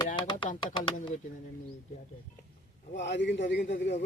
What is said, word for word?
ఆడకపోతే అంత కళ్ళు మంది వచ్చిందండి అదిగింత అదిగింత